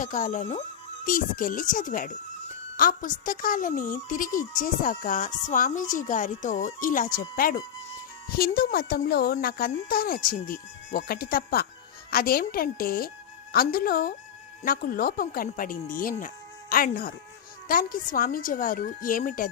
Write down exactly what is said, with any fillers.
పుస్తకాలను తీసుకెళ్లి చదివాడు. ఆ పుస్తకాలని తిరిగి ఇచ్చేశాక స్వామీజీ గారితో ఇలా చెప్పాడు, హిందూ మతంలో నాకంతా నచ్చింది, ఒకటి తప్ప, అదేమిటంటే అందులో నాకు లోపం కనపడింది అన్న అన్నారు. దానికి స్వామీజీ వారు ఏమిటది